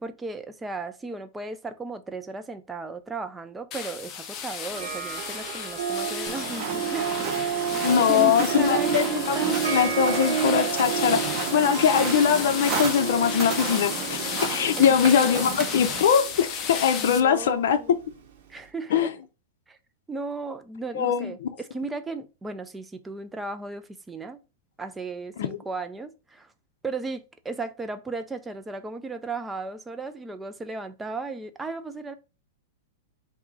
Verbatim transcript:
Porque, o sea, sí, uno puede estar como tres horas sentado trabajando, pero es agotador. O sea, yo no sé las personas cómo hacen en la oficina. No, o sea, es una oficina de todo es pura cháchara. Bueno, o sea, yo la verdad me concentro más en la oficina. Llevo mis audífonos y ¡pum! Entro en la zona. No, no, no No. sé. Es que mira que, bueno, sí, sí tuve un trabajo de oficina hace cinco años, pero sí, exacto, era pura cháchara. O sea, era como que uno trabajaba dos horas y luego se levantaba y, ay, vamos a ir al